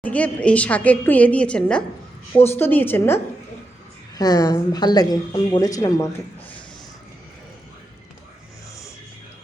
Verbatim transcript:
আজকে এই শাকে একটু এ দিয়েছেন না, পোস্ত দিয়েছেন না? হ্যাঁ ভাল লাগে, আমি বলেছিলাম মাকে।